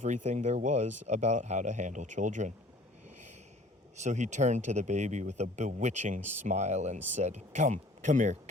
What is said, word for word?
everything there was about how to handle children. So he turned to the baby with a bewitching smile and said, "Come, come here,